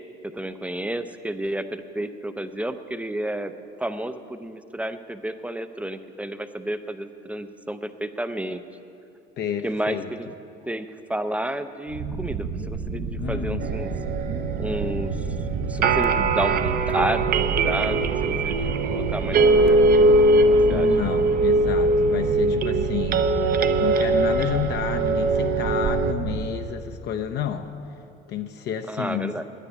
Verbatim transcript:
que eu também conheço, que ele é perfeito para a ocasião, porque ele é famoso por misturar M P B com eletrônica, então ele vai saber fazer essa transição perfeitamente. Perfeito. O que mais que ele tem que falar de comida? Você gostaria de fazer uns... uns você gostaria de dar um tarde no lugar? Você gostaria de colocar mais... Você acha? Não, exato. Vai ser tipo assim, não quero nada jantar, ninguém sentar com mesa, essas coisas, não. Tem que ser assim... Ah, verdade.